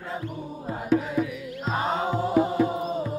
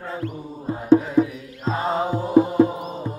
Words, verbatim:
प्रभु